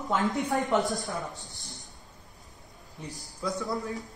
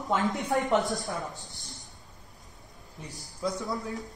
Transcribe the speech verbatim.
quantify pulses paradoxes. Please. First of all, we